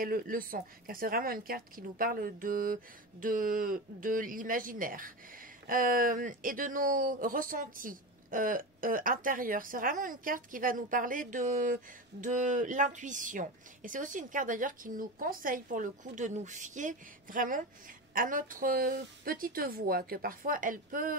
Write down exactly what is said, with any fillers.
Le, le son, car c'est vraiment une carte qui nous parle de, de, de l'imaginaire euh, et de nos ressentis euh, euh, intérieurs. C'est vraiment une carte qui va nous parler de, de l'intuition. Et c'est aussi une carte d'ailleurs qui nous conseille pour le coup de nous fier vraiment à notre petite voix, que parfois elle peut